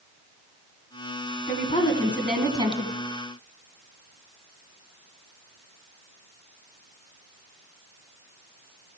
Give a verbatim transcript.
The Republicans have been attempted.